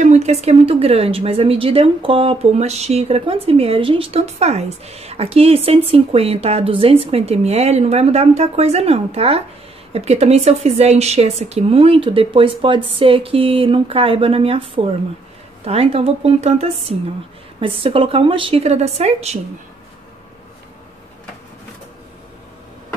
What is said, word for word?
É muito que essa aqui é muito grande, mas a medida é um copo ou uma xícara. Quantos mililitros? Gente, tanto faz. Aqui, cento e cinquenta a duzentos e cinquenta mililitros, não vai mudar muita coisa não, tá? É porque também se eu fizer encher essa aqui muito, depois pode ser que não caiba na minha forma, tá? Então, eu vou pôr um tanto assim, ó. Mas se você colocar uma xícara, dá certinho.